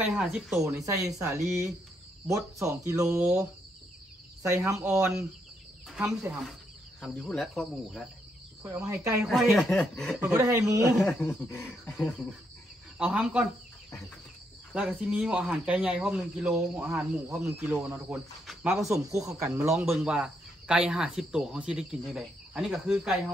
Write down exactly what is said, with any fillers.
ไก่ห้าสิบตัวนี่ใส่สาลีบดสองกิโลใส่ห้ำอ่อนห้ำใส่ห้ำห้ำอยู่พูดแล้วข้อหมูแล้วค่อยเอามาให้ไก่ค่อยมันก็ได้ให้หมูเอาห้ำก่อนแล้วก็ซิมีหัวอาหารไก่ใหญ่พร้อมหนึ่งกิโลหัวอาหารหมูพร้อมหนึ่งกิโลนะทุกคนมาผสมคลุกเข้ากันมาลองเบิ่งว่าไก่ห้าสิบตัวเขาสิได้กินยังไงอันนี้ก็คือไก่